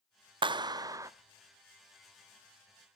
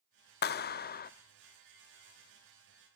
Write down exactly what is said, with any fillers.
(no speech)